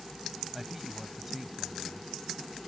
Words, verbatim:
I think you want the tea, Claudia.